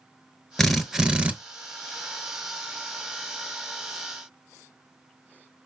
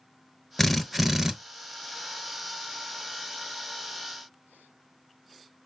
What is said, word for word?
(no speech)